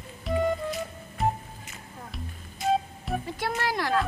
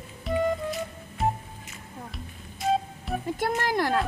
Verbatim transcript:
Macam mana nak